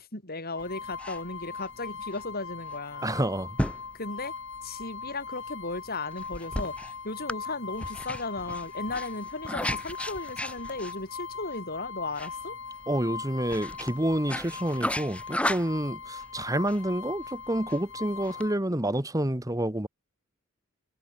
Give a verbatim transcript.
내가 어디 갔다 오는 길에 갑자기 비가 쏟아지는 거야. 어. 근데 집이랑 그렇게 멀지 않은 거리여서 요즘 우산 너무 비싸잖아. 옛날에는 편의점에서 삼천 원이면 사는데 요즘에 칠천 원이더라. 너 알았어? 어, 요즘에 기본이 칠천 원이고 조금 잘 만든 거? 조금 고급진 거 사려면은 만 오천 원 들어가고